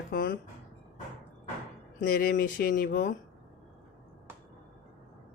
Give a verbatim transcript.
এখন নেড়ে মিশিয়ে নিব।